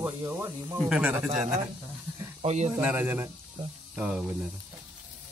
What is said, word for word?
Oh iya, wah di mau benar aja. Oh iya, benar aja. Oh benar.